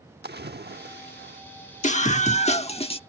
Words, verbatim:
(no speech)